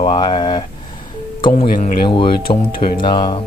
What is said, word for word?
話誒供應鏈會中斷啦。